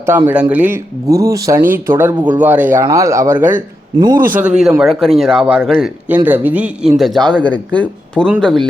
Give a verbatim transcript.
பத்தாம் இடங்களில் குரு சனி தொடர்பு கொள்வாரேயானால் அவர்கள் நூறு சதவீதம் வழக்கறிஞர் ஆவார்கள் என்ற விதி இந்த ஜாதகருக்கு பொருந்தவில்லை.